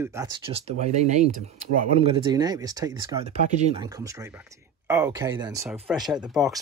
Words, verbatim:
That's just the way they named them. Right, what I'm going to do now is take this guy out of the packaging and come straight back to you. Okay then, so fresh out the box,